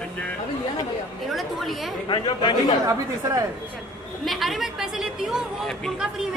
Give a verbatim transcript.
अभी लिया ना भैया, इन्होंने तो लिए अभी तीसरा है। मैं अरे मैं पैसे लेती हूँ, वो उनका फ्री में